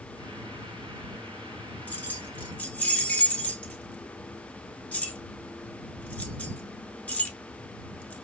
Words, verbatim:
(no speech)